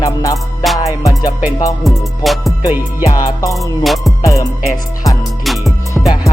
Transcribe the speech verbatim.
นำนับได้มันจะเป็นพหูพจน์กริยาต้องงดเติม s ทันทีแต่